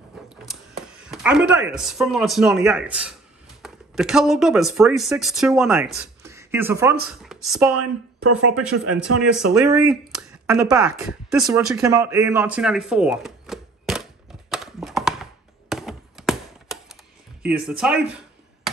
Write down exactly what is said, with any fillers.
Amadeus from nineteen ninety-eight. The catalogue number is three six two one eight. Here's the front, spine, profile picture of Antonio Salieri, and the back. This originally came out in nineteen ninety-four. Here's the tape.